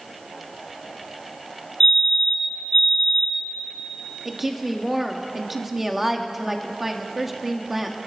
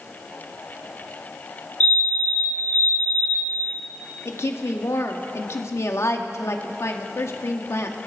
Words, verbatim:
It keeps me warm and keeps me alive until I can find the first green plant.